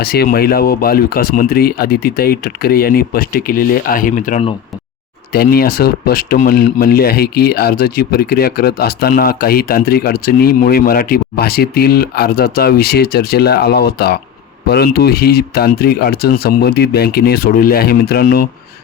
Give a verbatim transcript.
असे महिला व बाल विकास मंत्री आदितीताई तटकरे यांनी स्पष्ट केलेले आहे मित्रांनो। त्यांनी असं स्पष्ट म्हण म्हणले आहे की अर्जाची प्रक्रिया करत असताना काही तांत्रिक अडचणीमुळे मराठी भाषेतील अर्जाचा विषय चर्चेला आला होता, परंतु ही तांत्रिक अडचण संबंधित बँकेने सोडवली आहे मित्रांनो।